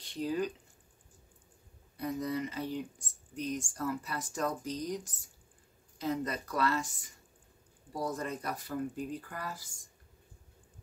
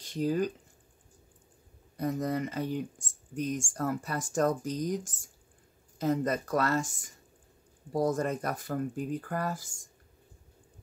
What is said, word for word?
cute. And then I use these um, pastel beads and the glass bowl that I got from B B Crafts.